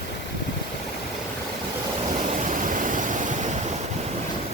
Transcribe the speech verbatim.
(no speech)